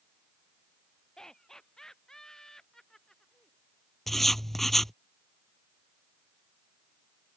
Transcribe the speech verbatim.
(no speech)